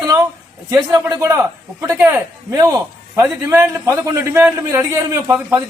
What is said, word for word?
చేసినప్పటికీ కూడా ఇప్పటికే మేము పది డిమాండ్లు పదకొండు డిమాండ్లు మీరు అడిగారు, మేము పది పది